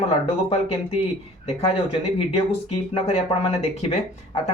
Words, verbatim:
लाडू गोपाल केमती देखा जाउछन्ती वीडियो को स्किप न करी आपण माने देखिबे।